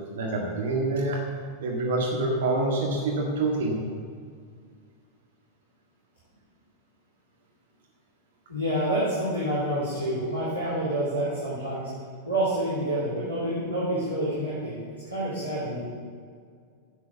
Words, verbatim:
Nakatingin na yan. Everyone's on their phones instead of talking. Yeah, that's something I've noticed too. My family does that sometimes. We're all sitting together, but nobody, nobody's really connecting. It's kind of sad to me.